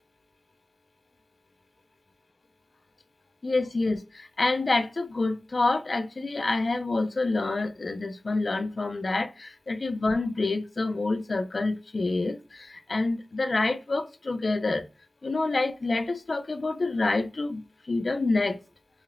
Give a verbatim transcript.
Yes, yes, and that's a good thought. Actually, I have also learned uh, this one learned from that that if one breaks, the whole circle shakes, and the right works together. You know, like let us talk about the right to freedom next.